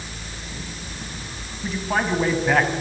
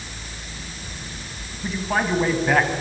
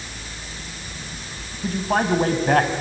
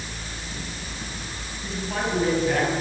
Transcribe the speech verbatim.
We can find a way back